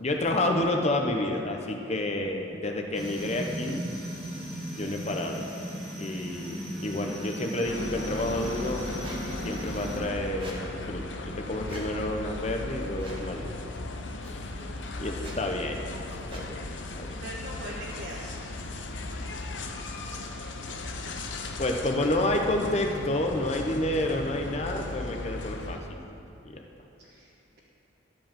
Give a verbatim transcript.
Yo he trabajado duro toda mi vida, así que desde que emigré aquí, yo no he parado. Y, y bueno, yo siempre digo que el trabajo duro siempre va a traer frutos. Tú te comes primero unas veces y luego vale. Y eso está bien. Pues como no hay contexto, no hay dinero, no hay nada, pues me quedo con fácil.